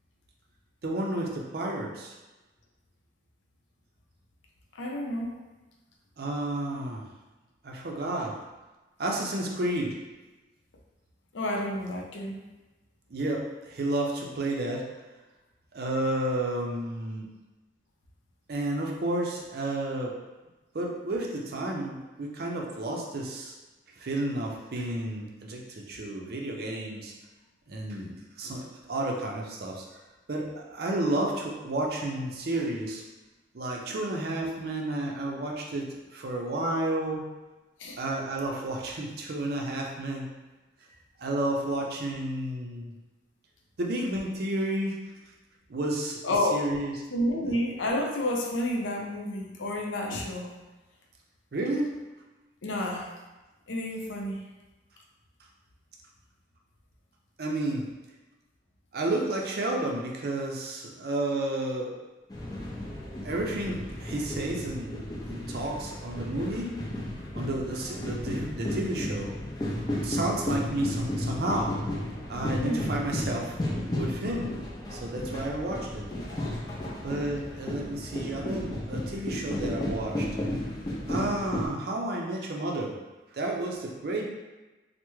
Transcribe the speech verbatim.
The one with the pirates. I don't know. Ah, I forgot. Assassin's Creed. Oh, I don't like it. Yeah, he loves to play that. Um, and of course, uh, but with the time, we kind of lost this feeling of being addicted to video games and some other kind of stuff. But I love to watching series like Two and a Half Men. I, I watched it for a while. I, I love watching Two and a Half Men. I love watching The Big Bang Theory was a Oh, series. the movie. I don't think it was funny in that movie or in that show. Really? Nah, it ain't funny. I mean, I look like Sheldon because uh, everything he says and talks on the movie, on the, the, the, the T V show, sounds like me some, somehow. I identify myself with him, so that's why I watched it. But uh, let me see, other a T V show that I watched. Ah, How I Met Your Mother. That was the great